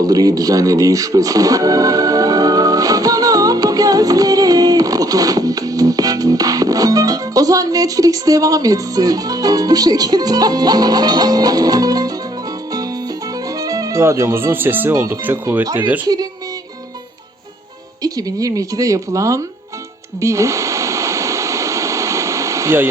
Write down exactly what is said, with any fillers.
Saldırıyı düzenlediği şüphesiyle... Sana bu gözleri... Otur. O zaman Netflix devam etsin. Bu şekilde. Radyomuzun sesi oldukça kuvvetlidir. iki bin yirmi ikide yapılan bir yayın.